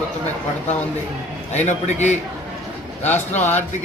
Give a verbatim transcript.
పడతా ఉంది. అయినప్పటికీ రాష్ట్రం ఆర్థిక